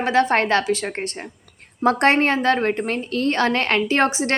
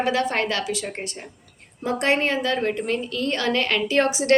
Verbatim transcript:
બધા ફાયદા આપી શકે છે. મકાઈની અંદર વિટામિન ઈ અને એન્ટીઓક્સિડન્ટ